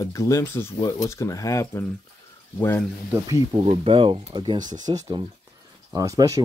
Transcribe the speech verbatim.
a glimpse of what, what's going to happen when the people rebel against the system, uh, especially